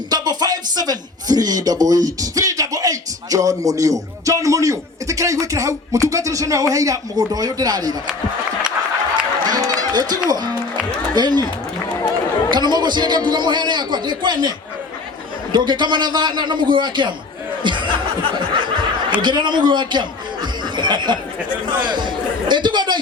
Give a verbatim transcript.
double five seven three double eight three double eight. John Munio. John Munio. Etekera igwe kira hau mutungatira cyo nawe heira mugondo oyo ndirarira. Etigwa. Eni. Kana mogo siende kuga muhere yakwa de kwene. Doge kama na na, na mugo wake ama. Ngire na mugo wake ama. Etigwa.